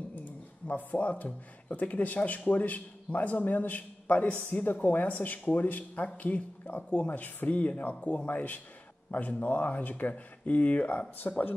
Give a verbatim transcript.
uma foto, eu tenho que deixar as cores mais ou menos parecidas com essas cores aqui. É uma cor mais fria, né? Uma cor mais, mais nórdica. E você pode